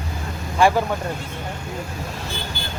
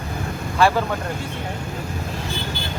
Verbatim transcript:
fibre material